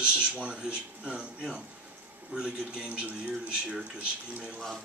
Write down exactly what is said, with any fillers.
This is one of his, uh, you know, really good games of the year this year because he made a lot of